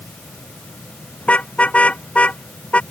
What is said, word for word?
(no speech)